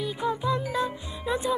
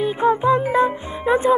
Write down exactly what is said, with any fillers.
con banda, non so